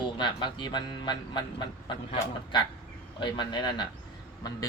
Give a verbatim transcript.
ปลูกนะบางทีมันมันมันมันมันเจาะมันกัดเอ้ยมันไอ้นั่นอ่ะมันดึง